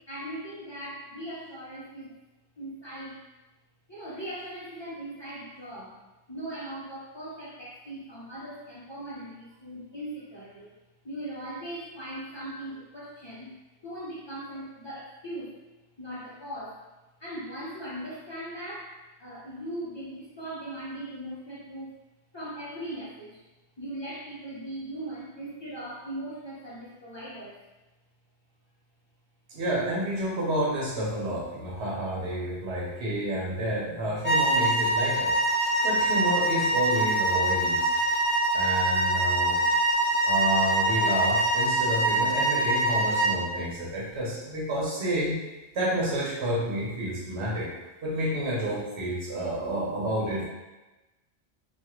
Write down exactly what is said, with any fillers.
admitting that reassurance is inside, you know, reassurance is an inside job. No amount of perfect texting from others can permanently soothe insecurity. You will always find something to question. Tone becomes an, the excuse, not the cause. And once you understand that, uh, you de- stop demanding emotional proof from every message. You let people be human instead of emotional service providers. Yeah, and we joke about this stuff a lot. You know, haha, they reply okay, I'm dead. Uh, humor makes it lighter. But humor is always avoidance. And uh, uh, we laugh instead of you know, admitting how much small things affect us. Because saying that message hurt me feels dramatic, but making a joke feels uh, uh, about it